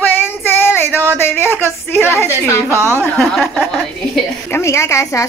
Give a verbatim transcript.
wing 姐嚟到我哋呢一個師奶廚房。咁而家介紹下